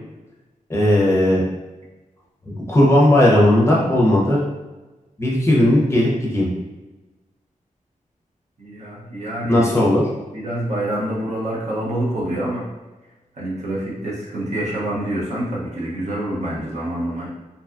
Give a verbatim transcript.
Ee, Kurban Bayramı'nda olmadı. Bir iki günlük gelip gideyim. Ya, yani Nasıl olur? biraz bayramda buralar kalabalık oluyor ama hani trafikte sıkıntı yaşamam diyorsan tabii ki de güzel olur bence zamanlama.